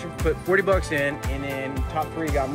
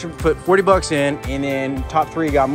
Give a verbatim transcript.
Put forty bucks in, and then top three got